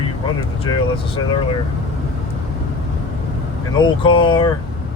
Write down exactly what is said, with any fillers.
under the jail, as I said earlier. An old car,